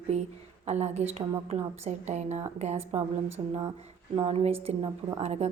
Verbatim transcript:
అలాగే స్టమక్లో అప్సెట్ అయినా gas problems ఉన్నా నాన్ వెజ్ తిన్నప్పుడు అరగక